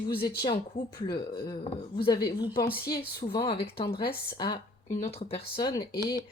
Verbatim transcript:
vous étiez en couple, euh, vous, avez, vous pensiez souvent avec tendresse à une autre personne et